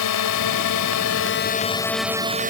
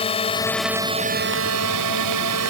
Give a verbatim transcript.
(no speech)